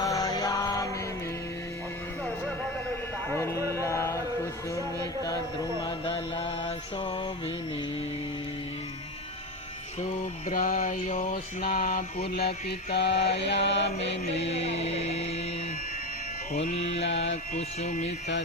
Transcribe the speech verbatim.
कुसुमितद्रुमदलशोभिनी शुभ्रयोत्स्ना पुलकितयामिनी फुल्लकुसुमित